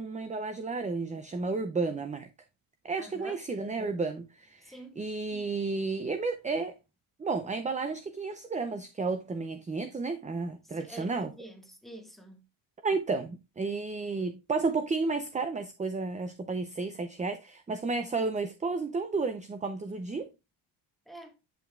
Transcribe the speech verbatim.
uma embalagem laranja, chama Urbano a marca. É, acho que é Aham. conhecida, né, Urbano. Sim. E é, me- é- bom, a embalagem acho que é quinhentos gramas, acho que a outra também é quinhentos, né? A Se- É, tradicional. quinhentos. Isso. Ah, então. E pode ser um pouquinho mais caro, mas coisa, acho que eu paguei seis, sete reais. Mas como é só eu e meu esposo, então dura, a gente não come todo dia. É.